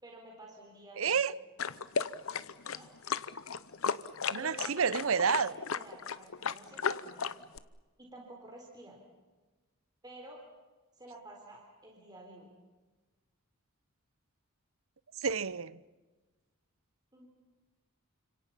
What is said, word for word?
pero me pasó el día de hoy. ¿Eh? No nací, pero tengo edad. No se mueve y tampoco respira, pero se la pasa el día vivo. Sí.